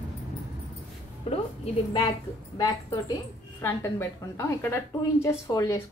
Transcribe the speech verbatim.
ఇప్పుడు ఇది back back తోటి ఫ్రంట్ అని పెట్టుకుంటాం. ఇక్కడ టూ ఇంచెస్ ఫోల్డ్ చేసుకుంటాం.